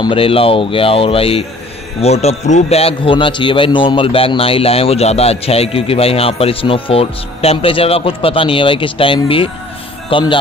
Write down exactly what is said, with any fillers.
umbrella हो गया, और भाई वाटर प्रूफ बैग होना चाहिए भाई, नॉर्मल बैग ना ही लाएं वो ज़्यादा अच्छा है, क्योंकि भाई यहाँ पर स्नोफॉल टेम्परेचर का कुछ पता नहीं है भाई, किस टाइम भी कम